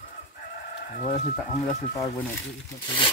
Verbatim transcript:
Wala si, wala si Tarbo na.